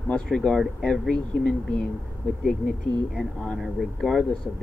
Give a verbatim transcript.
must regard every human being with dignity and honor, regardless of